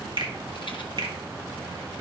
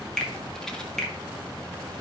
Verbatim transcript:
(no speech)